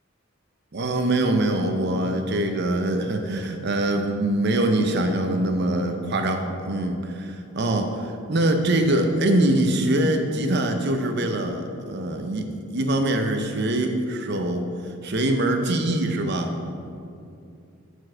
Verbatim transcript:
呃，没有没有，我这个呃没有你想象的那么夸张。嗯，哦，那这个，哎，你学吉他就是为了呃一一方面是学一手学一门儿技艺是吧？